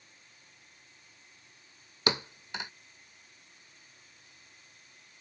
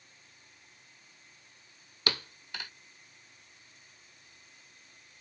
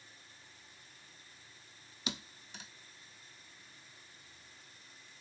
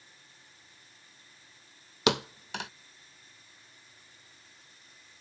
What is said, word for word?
(no speech)